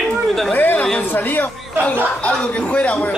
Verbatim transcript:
Bueno, pues salía algo, algo que fuera, weón.